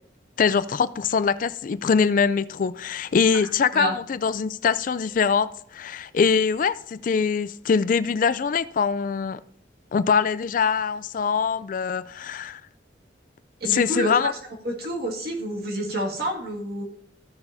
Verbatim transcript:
T'as genre trente pour cent de la classe, ils prenaient le même métro. Et chacun Ouais. montait dans une station différente. Et ouais, c'était, c'était le début de la journée, quoi. On, on parlait déjà ensemble. euh, Et du C'est, coup, c'est le vraiment. trajet en retour aussi, vous, vous étiez ensemble ou...